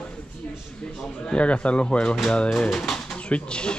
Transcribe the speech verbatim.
Y acá están los juegos ya de Switch.